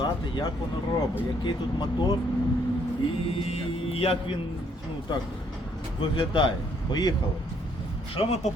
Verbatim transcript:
Як воно робить, який тут мотор і як він ну, так виглядає. Поїхали. Що ми